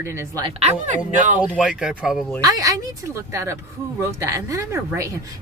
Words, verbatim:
in his life. I want to know. Old white guy, probably. I, I need to look that up. Who wrote that? And then I'm going to write him.